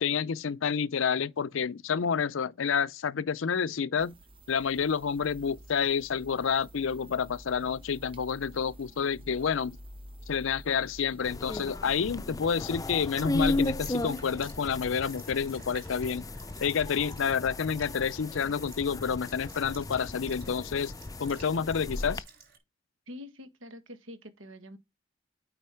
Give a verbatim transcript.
tengan que ser tan literales, porque, seamos honestos, en las aplicaciones de citas, la mayoría de los hombres busca es algo rápido, algo para pasar la noche, y tampoco es del todo justo de que, bueno, se le tenga que dar siempre. Entonces, ahí te puedo decir que menos sí, mal que en esta sí concuerdas con la mayoría de las mujeres, lo cual está bien. Hey, Catherine, la verdad es que me encantaría seguir charlando contigo, pero me están esperando para salir, entonces, conversamos más tarde quizás. Sí, sí, claro que sí, que te vaya